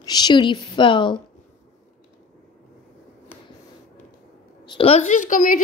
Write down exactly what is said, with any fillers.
Shooty fell. So let's just come here to